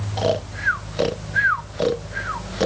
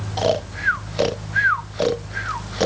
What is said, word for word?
(no speech)